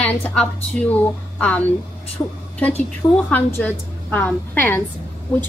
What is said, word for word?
and up to um, twenty-two hundred um, plants, which